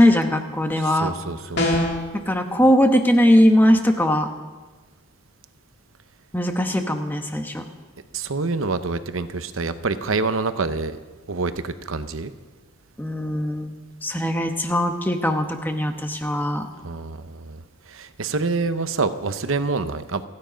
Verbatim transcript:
ないじゃん、学校では。そうそうそう。だから口語的な言い回しとかは難しいかもね、最初。そういうのはどうやって勉強した？やっぱり会話の中で覚えていくって感じ？うーん、それが一番大きいかも、特に私は。あーえ、それはさ、忘れもんない？あ、